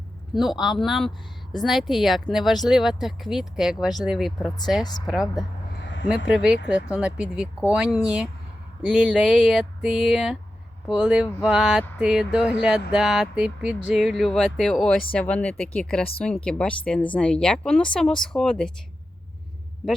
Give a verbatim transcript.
Ну, а нам, знаєте як, не важлива та квітка, як важливий процес, правда? Ми привикли то на підвіконні лілеяти, поливати, доглядати, підживлювати. Ось, а вони такі красуньки, бачите, я не знаю, як воно само сходить.